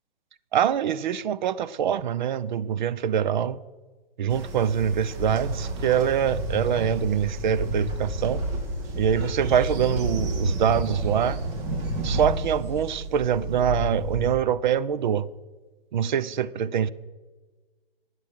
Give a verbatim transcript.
Ah, existe uma plataforma, né, do governo federal, junto com as universidades, que ela é, ela é do Ministério da Educação, e aí você vai jogando os dados lá, só que em alguns, por exemplo, na União Europeia mudou. Não sei se você pretende